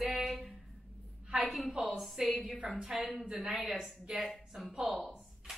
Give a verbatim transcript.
Day, hiking poles save you from tendinitis. Get some poles.